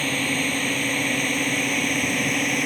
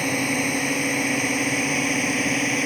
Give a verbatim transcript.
(no speech)